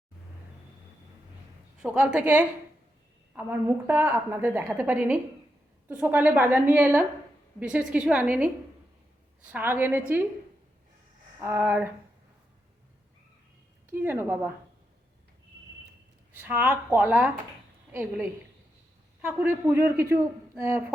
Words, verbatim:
সকাল থেকে আমার মুখটা আপনাদের দেখাতে পারিনি, তো সকালে বাজার নিয়ে এলাম, বিশেষ কিছু আনিনি। শাক এনেছি আর কি যেন বাবা, শাক, কলা, এগুলোই। ঠাকুরের পুজোর কিছু